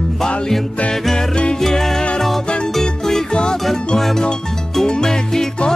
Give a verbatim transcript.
Valiente guerrillero, bendito hijo del pueblo, tu México